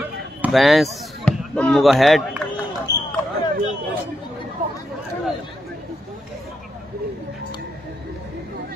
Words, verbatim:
भैंस बम्बू का हेड,